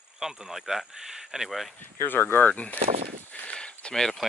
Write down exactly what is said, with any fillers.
something like that. Anyway, here's our garden. Tomato plant.